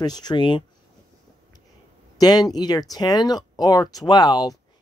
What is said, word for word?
Christmas tree, then either ten or twelve